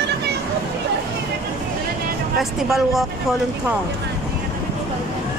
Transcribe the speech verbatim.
Festival Walk, Holland Town.